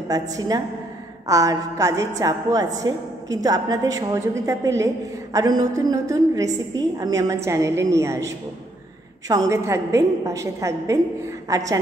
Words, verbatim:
পাচ্ছি না, আর কাজের চাপও আছে, কিন্তু আপনাদের সহযোগিতা পেলে আরও নতুন নতুন রেসিপি আমি আমার চ্যানেলে নিয়ে আসব। সঙ্গে থাকবেন, পাশে থাকবেন, আর